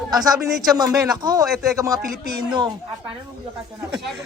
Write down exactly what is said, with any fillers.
Ang sabi ni Chamamben, ako, ito ay ka mga Pilipino.